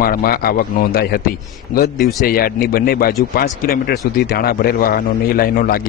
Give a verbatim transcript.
માળમાં આવક નોંધાઈ હતી। ગત દિવસે યાર્ડની બંને બાજુ પાંચ કિલોમીટર સુધી ધાણા ભરેલ વાહનોની લાઈનો લાગી